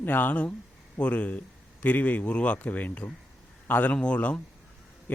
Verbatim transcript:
நானும் ஒரு பிரிவை உருவாக்க வேண்டும். அதன் மூலம்